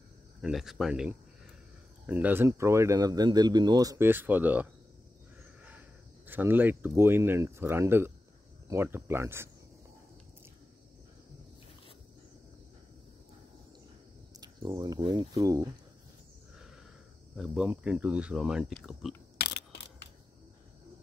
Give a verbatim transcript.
and expanding and doesn't provide enough, then there will be no space for the sunlight to go in and for underwater plants. So when going through, I bumped into this romantic couple.